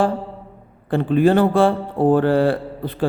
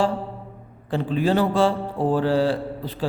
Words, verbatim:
conclusion होगा और उसका